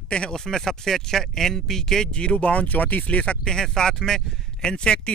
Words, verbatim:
हैं उसमें सबसे अच्छा एन पी के जीरो बावन चौंतीस ले सकते हैं। साथ में इंसेक्टी